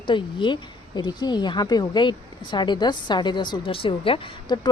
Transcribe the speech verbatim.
तो ये देखिए यहाँ पे हो गया साढ़े दस, साढ़े दस उधर से हो गया तो